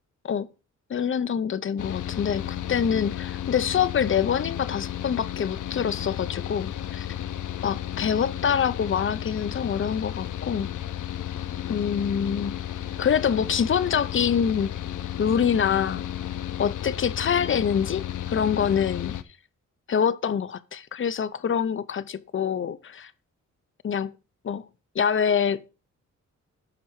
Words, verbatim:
어 일 년 정도 된 것 같은데 그때는 근데 수업을 네 번인가 다섯 번밖에 못 들었어 가지고 막 배웠다라고 말하기는 좀 어려운 것 같고 음 그래도 뭐 기본적인 룰이나 어떻게 쳐야 되는지 그런 거는 배웠던 것 같아. 그래서 그런 거 가지고 그냥 뭐 야외